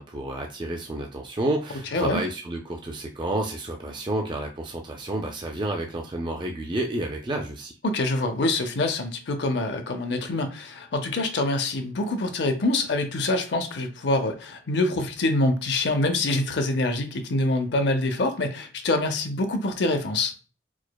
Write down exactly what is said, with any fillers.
pour attirer son attention. OK, ouais. Travaille sur de courtes séquences et sois patient car la concentration, bah, ça vient avec l'entraînement régulier et avec l'âge aussi. OK, je vois. Oui, c'est au final, c'est un petit peu comme, heu, comme un être humain. En tout cas, je te remercie beaucoup pour tes réponses. Avec tout ça, je pense que je vais pouvoir, heu, mieux profiter de mon petit chien, même s'il est très énergique et qu'il me demande pas mal d'efforts. Mais je te remercie beaucoup pour tes réponses.